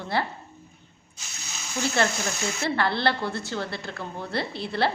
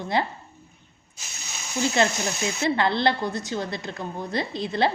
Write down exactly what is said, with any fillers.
புளி கரைச்சலை சேர்த்து நல்லா கொதித்து வந்துட்டு இருக்கும்போது இதில்